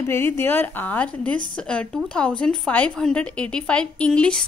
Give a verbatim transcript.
library there are this uh, two thousand five hundred eighty-five English